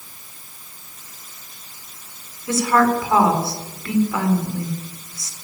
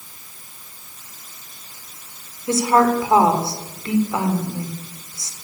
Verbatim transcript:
His heart paused, beat violently.